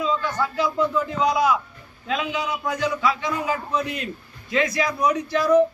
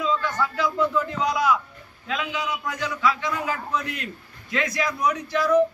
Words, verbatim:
ఒక సంకల్పంతో ఇవాళ తెలంగాణ ప్రజలు కంకణం కట్టుకొని కేసీఆర్ ఓడించారు.